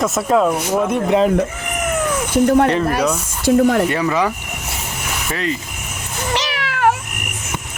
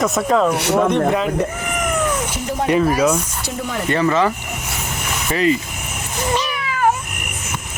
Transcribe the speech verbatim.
సక్క అది brand Chintu model Chintu model ఏం రా ఏయ్